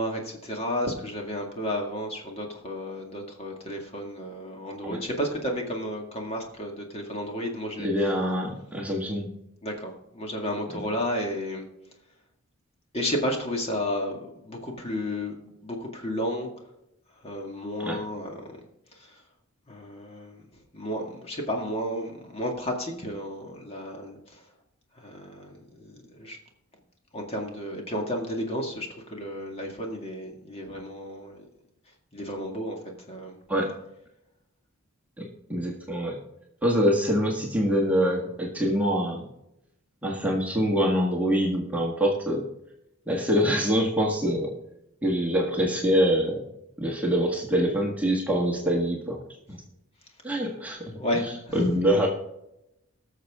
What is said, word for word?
et cetera. Ce que j'avais un peu avant sur d'autres euh, d'autres téléphones euh, Android. Je sais pas ce que tu avais comme, euh, comme marque de téléphone Android. Moi, j'ai. J'ai un, un Samsung. D'accord. Moi, j'avais un Motorola et, et je sais pas, je trouvais ça beaucoup plus, beaucoup plus lent, euh, Ouais. moins, euh, euh, moins, je sais pas, moins, moins pratique euh, la, euh, je- en termes de, et puis en termes d'élégance, je trouve que le- l'iPhone, il est, il est vraiment, il est vraiment beau en fait. Euh, Ouais, exactement, ouais. Je pense que seulement si tu me donnes euh, actuellement un, un Samsung ou un Android ou peu importe, euh, la seule raison, je pense, euh, que j'apprécierais euh, le fait d'avoir ce téléphone, c'est juste par nostalgie, quoi. ouais. Au-delà,